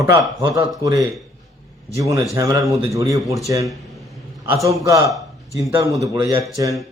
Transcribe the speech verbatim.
হঠাৎ হঠাৎ করে জীবনে ঝামেলার মধ্যে জড়িয়ে পড়ছেন, আচমকা চিন্তার মধ্যে পড়ে যাচ্ছেন,